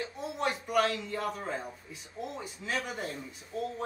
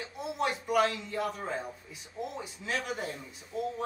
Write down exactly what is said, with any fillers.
They always blame the other elf. It's all. It's never them. It's always